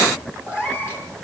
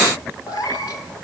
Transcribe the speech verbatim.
(no speech)